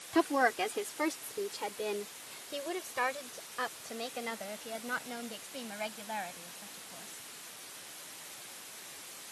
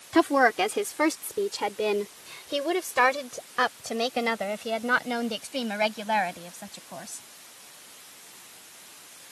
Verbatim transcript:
tough work, as his first speech had been. He would have started up to make another if he had not known the extreme irregularity of such a course.